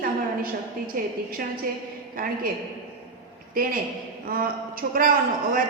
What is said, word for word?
સાંભળવાની શક્તિ છે તીક્ષ્ણ છે, કારણ કે તેણે છોકરાઓનો અવાજ